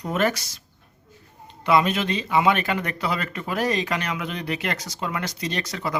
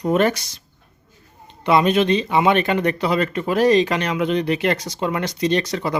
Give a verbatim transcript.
Four x. তো আমি যদি আমার এখানে দেখতে হবে একটু করে, এইখানে আমরা যদি দেখি এক্স স্কোয়ার মাইনাস থ্রি এক্সের কথা